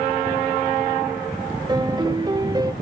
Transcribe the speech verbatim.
(no speech)